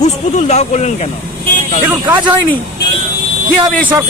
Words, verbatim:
পুষ্পুতুল দাহ করলেন কেন? দেখুন কাজ হয়নি, কি হবে এই সরকার